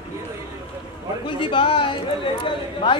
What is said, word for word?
Ji bye bye.